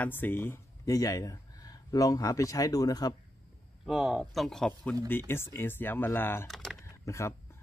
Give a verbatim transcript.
การสีใหญ่ๆนะลองหาไปใช้ดูนะครับก็ต้องขอบคุณ ดี เอส เอ สยามมาลานะครับ